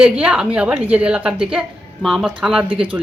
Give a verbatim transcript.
গিয়ে আমি আবার নিজের এলাকার দিকে মা আমার থানার দিকে চলে